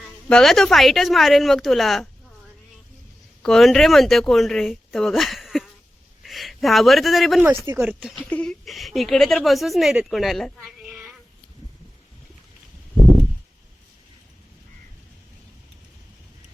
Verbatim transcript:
बघा तो फाईटच मारेल मग तुला. कोण रे म्हणतोय कोण रे तर बघा घाबरतो तरी पण मस्ती करतो. इकडे तर बसूच नाही देत कोणाला.